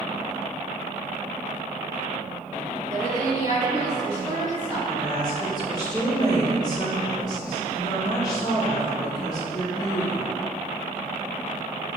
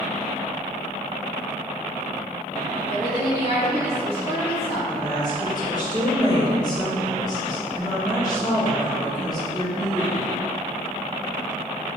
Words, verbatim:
Everything in the argument is restored in some. Baskets are still made in some places and are much smaller because they're new.